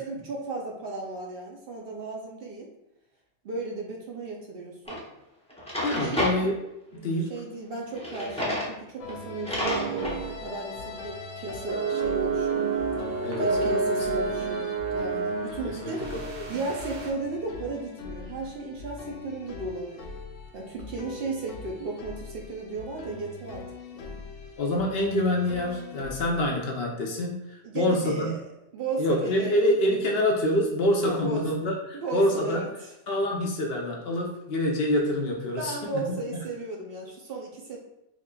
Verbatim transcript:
Senin çok fazla paran var yani. Sana da lazım değil. Böyle de betona yatırıyorsun. Değil. Şey değil. Ben çok karşıyım. Çünkü çok insanın paralelsiz bir piyasa şey oluşuyor. Evet. Piyasası oluşuyor. Yani bütün işte diğer sektörlere de para gitmiyor. Her şey inşaat sektöründe dolanıyor. Yani Türkiye'nin şey sektörü, lokomotif sektörü diyorlar da yeter artık. O zaman en güvenli yer, yani sen de aynı kanaattesin. Borsada. Borsa yok, evi, evi, evi kenara atıyoruz. Borsa konumunda, borsa, borsada sağlam hisselerden alıp geleceğe yatırım yapıyoruz. Ben borsayı seviyorum yani. Şu son iki sene